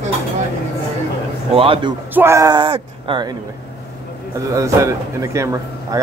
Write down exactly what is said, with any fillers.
Well, I do. Swag! Alright, anyway. I just, I just said it in the camera. I